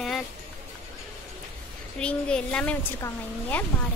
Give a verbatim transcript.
Ring எல்லாமே வச்சுருக்காங்க இங்கே பாருங்கள்.